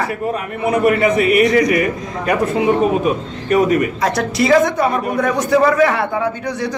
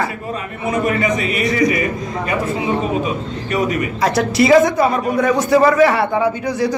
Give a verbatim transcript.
আমি মনে করি না যে এই রেটে এত সুন্দর কবুতর কেউ দিবে। আচ্ছা ঠিক আছে, তো আমার বন্ধুরা বুঝতে পারবে। হ্যাঁ, তারা ভিডিও যেহেতু